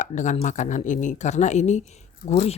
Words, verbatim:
dengan makanan ini karena ini gurih